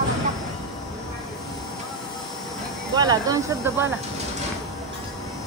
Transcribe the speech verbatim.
बोला दोन शब्द बोला.